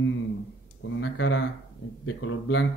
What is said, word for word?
con una cara de color blanco.